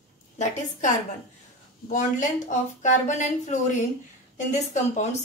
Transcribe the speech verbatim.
that is carbon. Bond length of carbon and fluorine in this compound